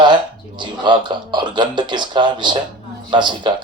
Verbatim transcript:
है? जिह्वा का। और गंध किसका है? विषय नासिका का।